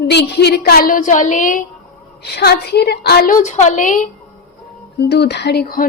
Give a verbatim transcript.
দিঘির কালো জলে সাঁঝের আলো ঝলে, দুধারে ঘন